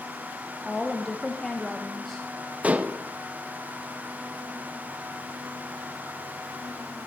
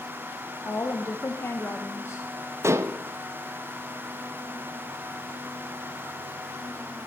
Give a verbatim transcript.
all in different handwritings.